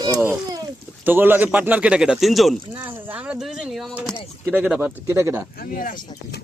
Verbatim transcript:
ও তোর লাগে পার্টনার কেটা কেটা তিনজন না আমরা দুইজনই আমাকে লাগাইছি কেটা কেটা কেটা কেটা আমি আর